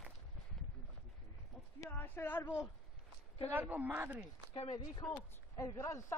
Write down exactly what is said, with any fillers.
¡Hostia, es el árbol! ¡El árbol madre! Que me dijo el gran